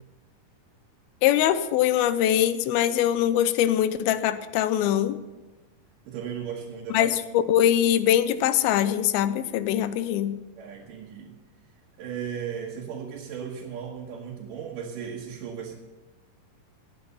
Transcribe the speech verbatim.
Eu já fui uma vez, mas eu não gostei muito da capital, não. Eu também não gosto muito da Mas capital. foi bem de passagem, sabe? Foi bem rapidinho. Ah, entendi. É, você falou que esse último álbum tá muito bom. Vai ser, esse show vai ser